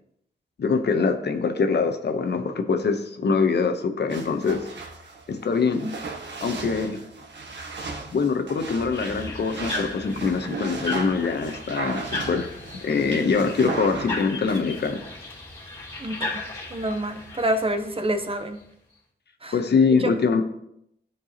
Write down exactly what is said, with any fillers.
Yo creo que el latte en cualquier lado está bueno porque pues es una bebida de azúcar, entonces está bien. Aunque, bueno, recuerdo que no era la gran cosa, pero pues en combinación con el desayuno ya está súper. Eh, y ahora quiero probar simplemente la americana. Normal, para saber si se le saben. Pues sí, Yo, últimamente.